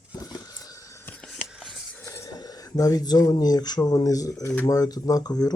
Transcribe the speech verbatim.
Навіть зовні, якщо вони мають однакові